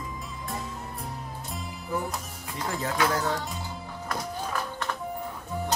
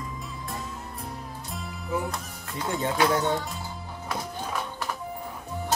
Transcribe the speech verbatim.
Đi có vợ chưa đây thôi.